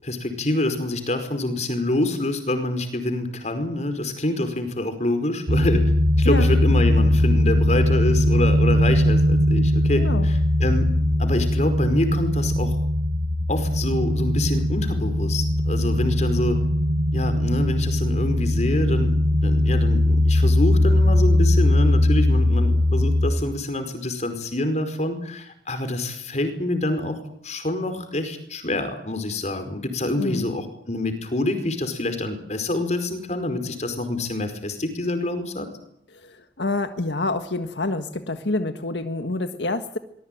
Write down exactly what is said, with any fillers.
Perspektive, dass man sich davon so 'n bisschen loslöst, weil man nicht gewinnen kann, ne? Das klingt auf jeden Fall auch logisch, weil ich glaube, ich Ja. werde immer jemanden finden, der breiter ist oder oder reicher ist als ich, okay. Genau. Ähm, aber ich glaube, bei mir kommt das auch oft so so 'n bisschen unterbewusst. Also, wenn ich dann so ja, ne, wenn ich das dann irgendwie sehe, dann dann ja, dann ich versuche dann immer so 'n bisschen, ne natürlich, man man versucht das so 'n bisschen dann zu distanzieren davon, aber das fällt mir dann auch schon noch recht schwer, muss ich sagen. Gibt's da irgendwie Mhm. so auch 'ne Methodik, wie ich das vielleicht dann besser umsetzen kann, damit sich das noch 'n bisschen mehr festigt, dieser Glaubenssatz? Äh, ja, auf jeden Fall. Also, es gibt da viele Methodiken. Nur das Erste